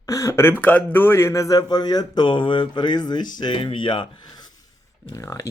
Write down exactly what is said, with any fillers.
Рибка Дорі не запам'ятовує прізвище, ім'я.